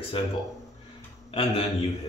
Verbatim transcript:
Simple. And then you hit